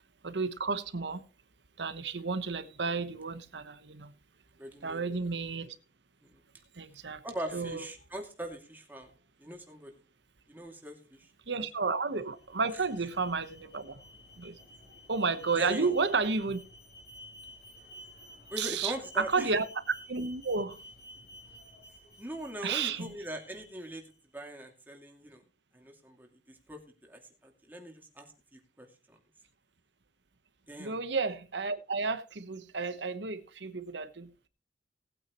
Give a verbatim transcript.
although it costs more than if you want to like buy the ones that are, you know, Ready that are made. already made. What Exactly. about So fish? You want to start a fish farm? You know somebody? You know who sells fish? yeah, sure. I have a- My friend is a farmer is in Ibadan. But- Oh my god, are you Then, what are you even wait, wait, if I want to I start, can't the no. no, now when you told me that anything related to buying and selling, you know, I know somebody, there's profit there. I said, okay, let me just ask a few questions. No, Damn. yeah. I, I have people I, I know a few people that do